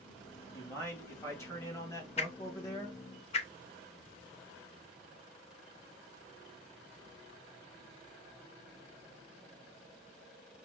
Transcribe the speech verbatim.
You mind if I turn in on that buck over there?